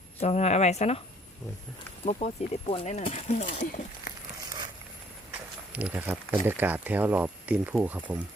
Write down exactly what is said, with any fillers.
ตัวน้อยเอาไว้ซะเนาะบ่พอสิได้ป่นได้นั่นนี่นะครับบรรยากาศแถวรอบตีนผู้ครับผม